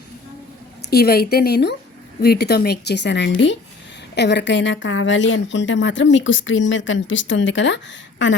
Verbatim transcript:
ఇవైతే నేను వీటితో మేక్ చేశానండి. ఎవరికైనా కావాలి అనుకుంటే మాత్రం మీకు స్క్రీన్ మీద కనిపిస్తుంది కదా,